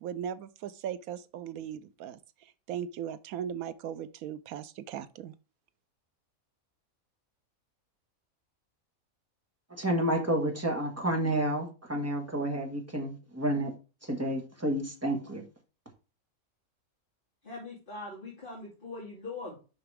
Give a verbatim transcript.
would never forsake us or leave us. Thank you. I turn the mic over to Pastor Catherine. I'll turn the mic over to uh, Cornell. Cornell, go ahead. You can run it today, please. Thank you. Heavenly Father, we come before you, Lord,